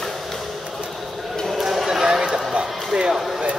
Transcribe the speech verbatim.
这边会讲吧？没有，对。